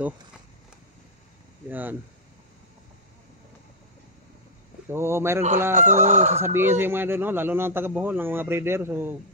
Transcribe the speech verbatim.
Ito. Yan. So mayroon pala ako sasabihin sa mga doon, no? Lalo na ang taga Bohol ng mga breeder. So